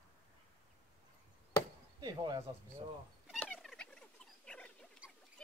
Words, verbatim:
I var ez az bizony.